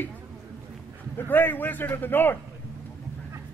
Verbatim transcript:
The Grey Wizard of the North.